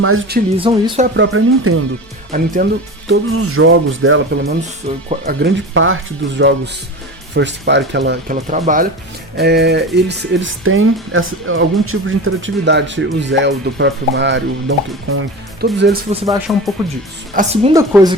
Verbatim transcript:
mais utilizam isso é a própria Nintendo. A Nintendo, todos os jogos dela, pelo menos a grande parte dos jogos first party que ela, que ela trabalha, é, eles, eles têm essa, algum tipo de interatividade. O Zelda, o próprio Mario, o Donkey Kong, todos eles você vai achar um pouco disso. A segunda coisa